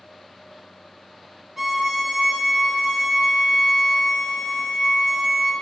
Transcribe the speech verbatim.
(no speech)